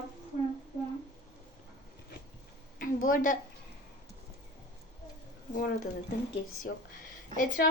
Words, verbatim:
Bu arada bu arada da gerisi yok. Etraf